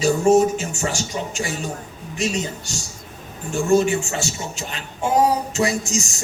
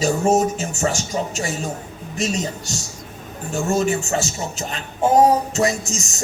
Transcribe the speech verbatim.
the road infrastructure alone, billions in the road infrastructure, and all twenty